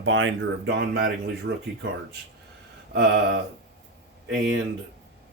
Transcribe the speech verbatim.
binder of Don Mattingly's rookie cards. Uh, and